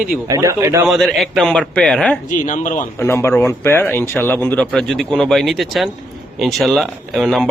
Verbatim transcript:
এটা আমাদের এক নাম্বার পেয়ার, হ্যাঁ G number one number one pair. ইনশাল্লাহ বন্ধুরা আপনারা যদি কোনো ভাই নিতে চান ইনশাল্লাহ নাম্বার